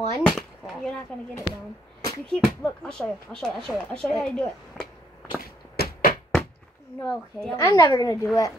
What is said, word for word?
One. You're not gonna get it down. You keep, look, I'll show you, I'll show you, I'll show you, I'll show you how to do it. No, okay, I'm never gonna do it.